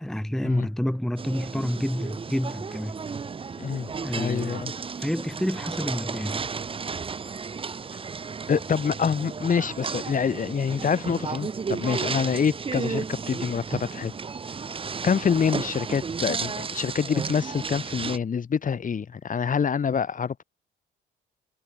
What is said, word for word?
هتلاقي مرتبك مرتب محترم جدا جدا كمان. مم. آه، ايوه. فهي بتختلف حسب المكان. أه، طب ما اه ماشي، بس يعني, يعني انت عارف نقطة ايه؟ طب ماشي، انا لقيت كذا شركة بتدي مرتبات حلوة. كام في المية من الشركات بقى دي؟ الشركات دي بتمثل كام في المية؟ نسبتها ايه يعني؟ انا هل انا بقى هربط